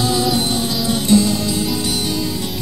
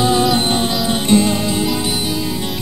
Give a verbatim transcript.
(no speech)